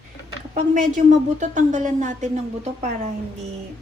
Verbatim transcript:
Kapag medyo mabuto, tanggalan natin ng buto para hindi